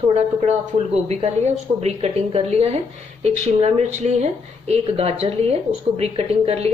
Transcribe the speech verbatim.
थोड़ा टुकड़ा फूल गोभी का लिया, उसको ब्रिक कटिंग कर लिया है। एक शिमला मिर्च ली है, एक गाजर ली है, उसको ब्रिक कटिंग कर लिया।